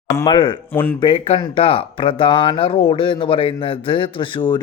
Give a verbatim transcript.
നമ്മൾ മുൻപേ കണ്ട പ്രധാന റോഡ് എന്ന് പറയുന്നത് തൃശ്ശൂർ